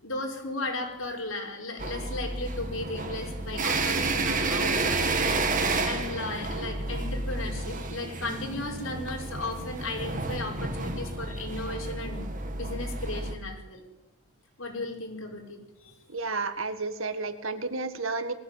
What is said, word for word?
Those who adapt are la- le- less likely to be replaced by technology and li- like entrepreneurship. Like continuous learners often identify opportunities for innovation and business creation as well. What do you think about it? Yeah, as you said, like continuous learning